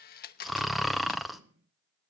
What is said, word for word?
(no speech)